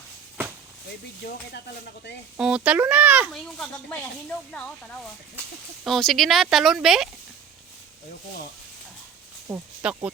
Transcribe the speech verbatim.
May video, kita talon ako te. Oh, talon na. May yung kagagmay, hinog na oh, tanawa. Oh, sige na, talon be. Ayoko nga. Oh, takot.